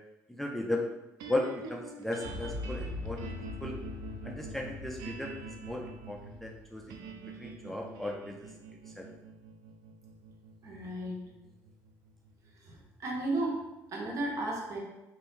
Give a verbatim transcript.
inner rhythm, work becomes less stressful and more meaningful. Understanding this rhythm is more important than choosing between job or business itself. Right. And you know, another aspect